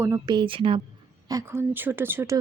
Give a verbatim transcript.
কোনো পেজ না। এখন ছোট ছোট